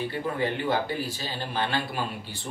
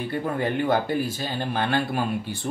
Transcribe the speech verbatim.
જે કંઈ પણ વેલ્યુ આપેલી છે એને માનાંકમાં મૂકીશું.